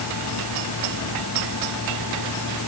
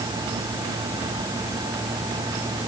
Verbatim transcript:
(no speech)